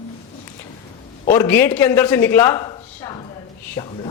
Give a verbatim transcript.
और गेट के अंदर से निकला श्यामलाल।